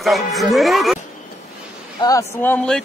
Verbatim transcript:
Assalamu alaikum.